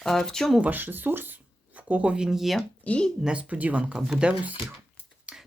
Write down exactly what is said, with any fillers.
В чому ваш ресурс, в кого він є, і несподіванка буде у всіх.